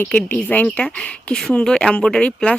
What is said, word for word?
নেকের ডিজাইনটা কি সুন্দর এমব্রয়ডারি প্লাস